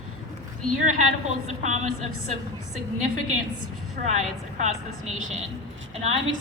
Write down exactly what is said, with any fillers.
The year ahead holds the promise of some significant strides across this nation, and I'm